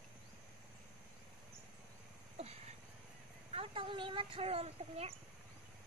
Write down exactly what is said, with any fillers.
เอาตรงนี้มาถล่มตรงเนี้ย